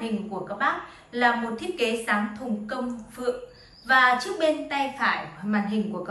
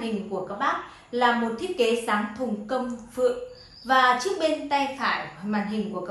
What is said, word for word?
Hình của các bác là một thiết kế dáng thùng công phượng, và trước bên tay phải màn hình của các